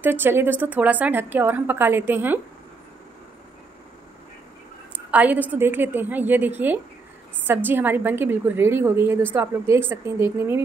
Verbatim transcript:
तो चलिए दोस्तों थोड़ा सा ढक के और हम पका लेते हैं। आइए दोस्तों देख लेते हैं। ये देखिए सब्जी हमारी बन के बिल्कुल रेडी हो गई है दोस्तों। आप लोग देख सकते हैं, देखने में भी